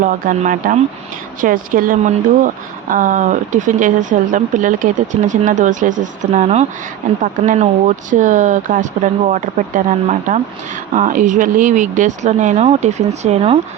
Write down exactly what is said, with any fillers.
Blog అన్నమాట. చర్చ్కి వెళ్ళే ముందు టిఫిన్ చేసేసి వెళ్తాం. పిల్లలకైతే చిన్న చిన్న దోశలు వేసేస్తున్నాను. అండ్ పక్కన నేను ఓట్స్ కాసుకోవడానికి వాటర్ పెట్టాను అనమాట. యూజువల్లీ వీక్ డేస్లో నేను టిఫిన్స్ చేయను.